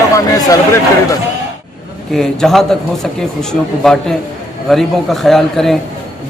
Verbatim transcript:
आम्ही सेलिब्रेट करीत कि जहाँ तक हो सके खुशियों को बांटें, गरीबों का ख्याल करें।